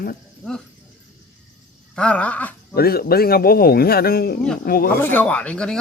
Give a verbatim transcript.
Tara. Berarti berarti nggak bohong ya, ada mau. Kamu gawat,